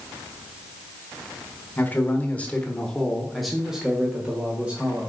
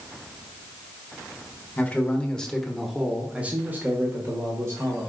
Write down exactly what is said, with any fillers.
After running a stick in the hole, I soon discovered that the log was hollow.